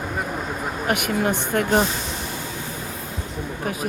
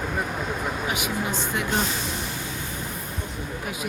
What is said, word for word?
osiemnastego października.